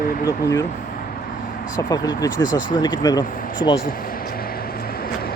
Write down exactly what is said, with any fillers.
Burada kullanıyorum. Saf akrilik reçin esaslı likit membran, su bazlı.